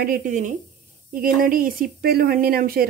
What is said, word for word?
ಮಾಡಿ ಇಟ್ಟಿದ್ದೀನಿ. ಈಗ ನೋಡಿ ಈ ಸಿಪ್ಪೆಲ್ಲೂ ಹಣ್ಣಿನ ಅಂಶ